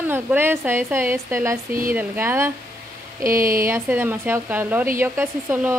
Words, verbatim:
No es gruesa, esa es tela así delgada. Eh, hace demasiado calor y yo casi solo